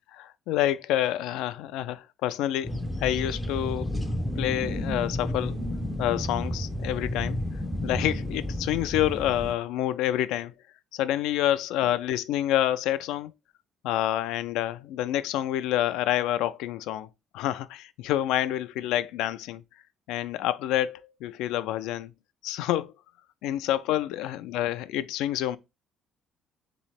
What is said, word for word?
Like uh, uh, uh, personally, I used to play uh, shuffle uh, songs every time. Like it swings your uh, mood every time. Suddenly you are uh, listening a sad song, uh, and uh, the next song will uh, arrive a rocking song. Your mind will feel like dancing, and after that you feel a bhajan. So in shuffle, uh, the, it swings your